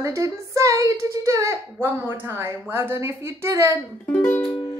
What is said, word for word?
I didn't say, did you do it? One more time. Well done if you didn't.